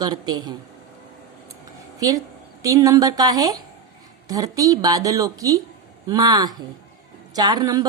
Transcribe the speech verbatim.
करते हैं। फिर तीन नंबर का है धरती बादलों की माँ है। चार नंबर